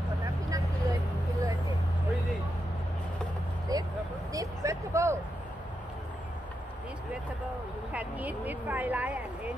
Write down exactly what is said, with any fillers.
หมดแล้วพี่นั่งกินเลยกินเลยสิ What do you need? This this vegetable this vegetable you can eat with fried rice and